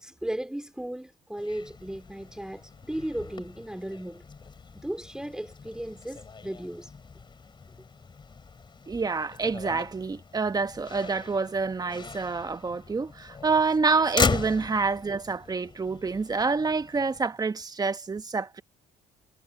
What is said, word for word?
Sc- Let it be school, college, late night chats, daily routine in adulthood. Those shared experiences reduce. Yeah, exactly. Uh, that's uh, that was uh, nice uh, about you. Uh, now everyone has their separate routines, uh, like uh, separate stresses, separate